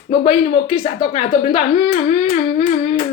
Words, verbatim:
gbogbo yín ni mo kiss àtọkùnrin àtobìnrin tó